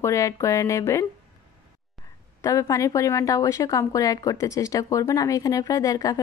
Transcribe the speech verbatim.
করে অ্যাড করে নেবেন। তবে পানির পরিমাণটা অবশ্যই কম করে অ্যাড করতে চেষ্টা করবেন। আমি এখানে প্রায় দেড় কাপের